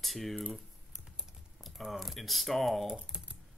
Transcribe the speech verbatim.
to um, install